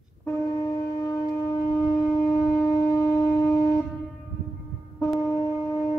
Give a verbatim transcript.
(no speech)